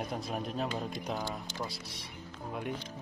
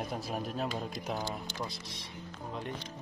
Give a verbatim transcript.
Dan selanjutnya baru kita proses kembali.